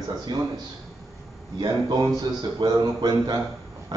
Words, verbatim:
organizaciones. Y ya entonces se puede dar uno cuenta